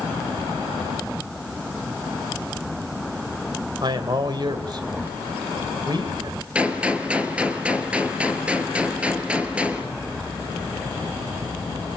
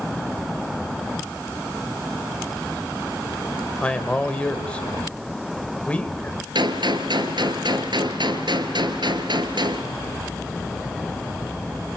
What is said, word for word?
I am all yours. Weak.